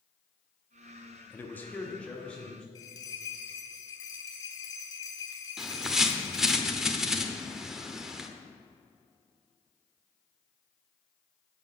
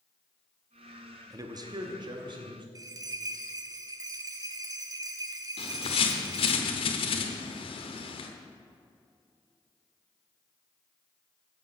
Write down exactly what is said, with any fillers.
And it was here that Jefferson...